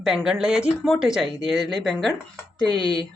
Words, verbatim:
ਬੈਂਗਣ ਲਏ ਆ ਜੀ, ਮੋਟੇ ਚਾਹੀਦੇ ਆ ਇਹਦੇ ਲਈ ਬੈਂਗਣ। ਤੇ